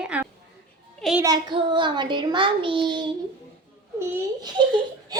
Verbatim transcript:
এই দেখো আমাদের মামি।